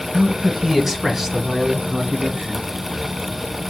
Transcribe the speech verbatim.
How could he express the violent contradiction?